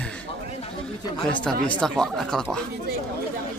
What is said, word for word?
Questa vista qua, eccola qua.